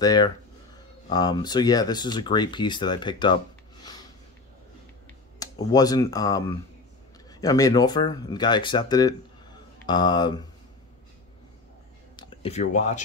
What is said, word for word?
there. Um, so yeah, this is a great piece that I picked up. It wasn't, um, yeah, I made an offer and the guy accepted it. Um, if you're watching,